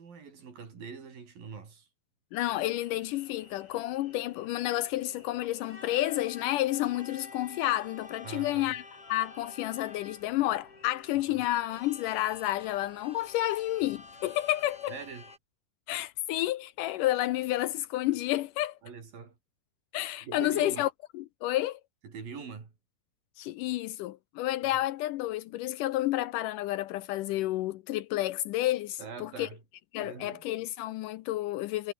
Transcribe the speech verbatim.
Não é eles no canto deles, a gente no nosso. Não, ele identifica com o tempo. Um negócio que eles, como eles são presas, né? Eles são muito desconfiados. Então, pra te ganhar Ah, a confiança deles, demora. A que eu tinha antes era a Zaja, ela não confiava em mim. sério? Sim, é, quando ela me vê, ela se escondia. Olha só. Você Eu não teve sei se é uma? o. Oi? Você teve uma? Isso. O ideal é ter dois. Por isso que eu tô me preparando agora para fazer o triplex deles, Ah, porque tá. é Mas, porque eles são muito